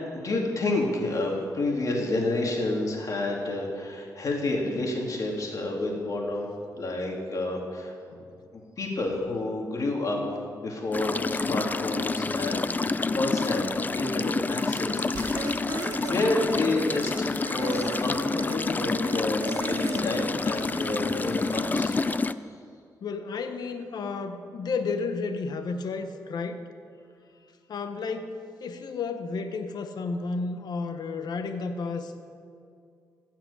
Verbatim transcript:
Do you think uh, previous generations had uh, healthier relationships uh, with boredom, like uh, people who grew up before smartphones and constant internet access? Were they just more comfortable with their daily life and their own thoughts? Well, I mean, uh, they didn't really have a choice, right? Um, like if you were waiting for someone or uh, riding the bus